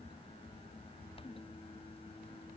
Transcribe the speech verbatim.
(no speech)